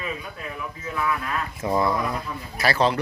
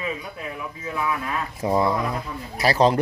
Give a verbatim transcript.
แล้วแต่เรามีเวลานะต่อขายของ